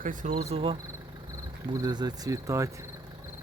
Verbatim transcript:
якась розова буде зацвітати.